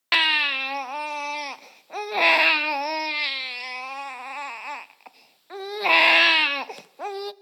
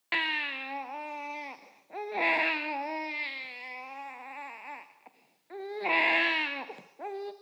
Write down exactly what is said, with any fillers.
(no speech)